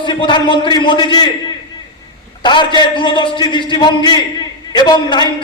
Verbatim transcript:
প্রধানমন্ত্রী মোদীজি তার যে দূরদর্শী দৃষ্টিভঙ্গি এবং নাইন